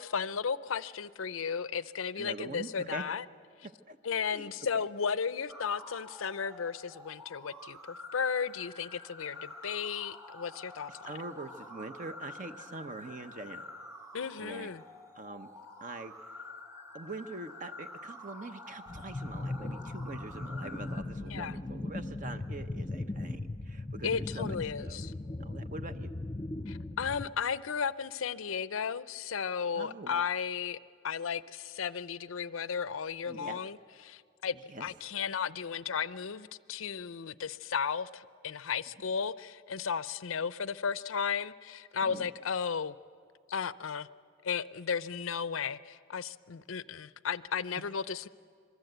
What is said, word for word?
fun little question for you. It's gonna be like Another a one? this or Okay. that. And so, Okay. what are your thoughts on summer versus winter? What do you prefer? Do you think it's a weird debate? What's your thoughts on it? Summer versus winter? I take summer hands down. You know, Mhm. um, I winter, uh, a couple of maybe a couple times in my life, maybe two winters in my life, I thought this was Yeah. wonderful. The rest of the time, it is a pain because It there's so totally much snow is. and all that. What about you? Um, I grew up in San Diego, so Oh, I I like seventy degree weather all year yeah. long. I I Yes. cannot do winter. I moved to the South in high school and saw snow for the first time, and I was like, Mm. "Oh, uh-uh, eh, there's no way." I s mm-mm. I'd I'd never built a